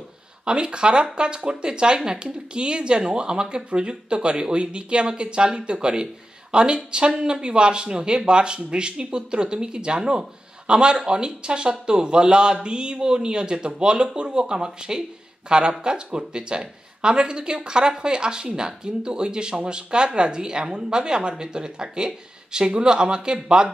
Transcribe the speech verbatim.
আমি খারাপ কাজ করতে চাই না, কিন্তু কে যেন আমাকে প্রযুক্ত করে, ওই দিকে আমাকে চালিত করে। অনিচ্ছন্নপি বার্ষ্ণ, হে বার্ষ বৃষ্ণিপুত্র, তুমি কি জানো আমার অনিচ্ছা সত্ত্বেও বলাদীব নিয়োজিত, বলপূর্বক আমাকে সেই খারাপ কাজ করতে চায়। আমরা কিন্তু কেউ খারাপ হয়ে আসি না, কিন্তু ওই যে সংস্কার রাজি এমনভাবে আমার ভেতরে থাকে, সেগুলো আমাকে বাধ্য